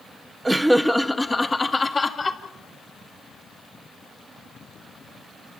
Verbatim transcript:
(no speech)